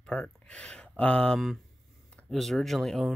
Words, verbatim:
part. Um, it was originally owned